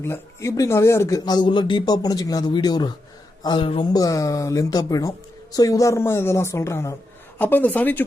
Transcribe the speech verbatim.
இல்லை இப்படி நிறையா இருக்குது. நான் அதுக்குள்ளே டீப்பாக போனச்சிக்கலாம், அது வீடியோ ஒரு அது ரொம்ப லென்த்தாக போயிடும். ஸோ உதாரணமாக இதெல்லாம் சொல்கிறேன் நான். அப்போ இந்த சனி